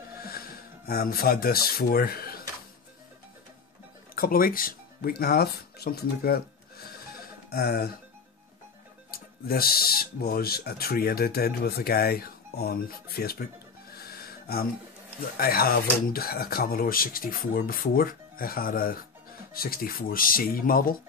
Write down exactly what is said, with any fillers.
Um, I've had this for a couple of weeks, week and a half, something like that. Uh, this was a trade I did with a guy on Facebook. Um, I have owned a Commodore sixty-four before. I had a sixty-four C model,